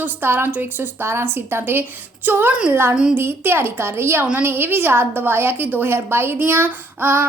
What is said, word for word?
ਸਤਾਰਾਂ ਚੋਂ ਇੱਕ ਸੌ ਸਤਾਰਾਂ ਸੀਟਾਂ ਤੇ ਚੋਣ ਲੜਨ ਦੀ ਤਿਆਰੀ ਕਰ ਰਹੀ ਹੈ। ਉਹਨਾਂ ਨੇ ਇਹ ਵੀ ਯਾਦ ਦਿਵਾਇਆ ਕਿ ਦੋ ਹਜ਼ਾਰ ਬਾਈ ਦੀਆਂ